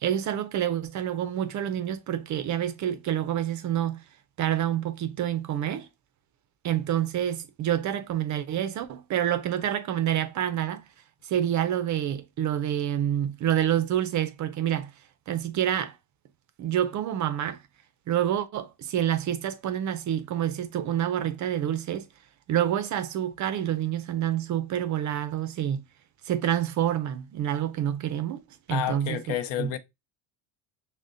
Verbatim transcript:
Eso es algo que le gusta luego mucho a los niños porque ya ves que, que luego a veces uno tarda un poquito en comer. Entonces yo te recomendaría eso, pero lo que no te recomendaría para nada sería lo de, lo de, mm, lo de los dulces, porque mira, tan siquiera yo como mamá, luego si en las fiestas ponen así, como dices tú, una barrita de dulces, luego es azúcar y los niños andan súper volados y se transforman en algo que no queremos. Ah, ok, Entonces, ok, se este, vuelve.